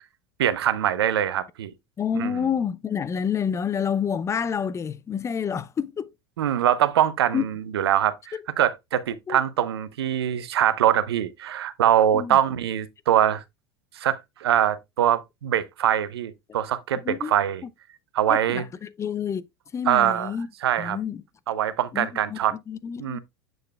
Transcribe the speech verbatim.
เปลี่ยนคันใหม่ได้เลยครับพี่โอ้อืมขนาดนั้นเลยเนาะแล้วเราห่วงบ้านเราดิไม่ใช่หรอ อืมเราต้องป้องกันอยู่แล้วครับถ้าเกิดจะติดตั้งตรงที่ชาร์จรถอะพี่เราต้องมีตัวสักเอ่อตัวเบรกไฟอะพี่ตัวซ็อกเก็ตเบรกไฟเอาไว้ ก็หลักเลยใช่เอ่อไหมใช่ครับอืมเอาไว้ป้องกันการช็อตอืม